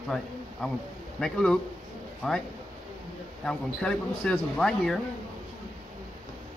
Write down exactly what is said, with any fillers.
Right, I'm gonna make a loop. All right, now I'm gonna cut it with the scissors right here.